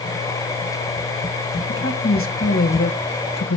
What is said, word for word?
The captain was crying, but took a